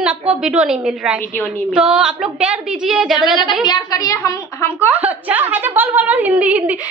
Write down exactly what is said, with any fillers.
आपको वीडियो नहीं मिल रहा है, वीडियो नहीं मिल तो आप लोग प्यार दीजिए, ज्यादा ज्यादा प्यार करिए हम हमको। अच्छा है जो बोल बोल हिंदी हिंदी